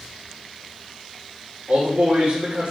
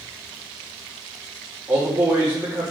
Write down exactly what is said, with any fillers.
All the boys in the country